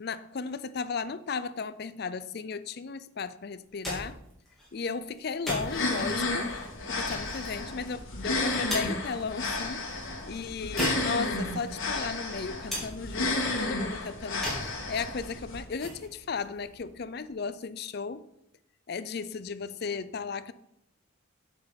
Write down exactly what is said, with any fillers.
na, quando você tava lá não tava tão apertado assim, eu tinha um espaço pra respirar e eu fiquei longe hoje, porque tinha muita gente, mas eu deu pra ver bem o telão assim. E, nossa, só de estar lá no meio, cantando junto, cantando, é a coisa que eu mais... Eu já tinha te falado, né, que o que eu mais gosto em show é disso, de você estar lá